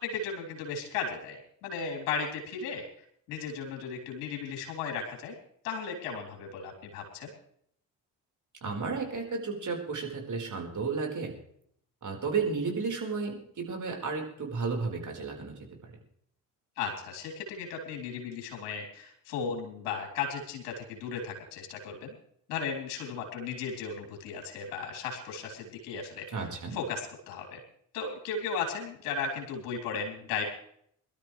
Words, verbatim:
অনেকের জন্য কিন্তু বেশ কাজে দেয়। মানে বাড়িতে ফিরে নিজের জন্য যদি একটু নিরিবিলি সময় রাখা যায়, তাহলে কেমন হবে বলে আপনি ভাবছেন? আমার একা, একা চুপচাপ বসে থাকলে শান্তও লাগে। আ তবে নিরিবিলি সময় কিভাবে আরেকটু ভালোভাবে কাজে লাগানো যেতে পারে? আচ্ছা, সেক্ষেত্রে কিন্তু আপনি নিরিবিলি সময়ে ফোন বা কাজের চিন্তা থেকে দূরে থাকার চেষ্টা করবেন। ধরেন শুধুমাত্র নিজের যে অনুভূতি আছে বা শ্বাস-প্রশ্বাসের দিকেই আসলে আচ্ছা। ফোকাস করতে হবে। তো কেউ, কেউ আছেন যারা কিন্তু বই পড়েন, ডায়েরি